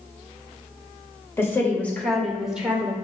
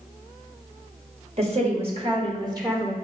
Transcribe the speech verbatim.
The city was crowded with travelers.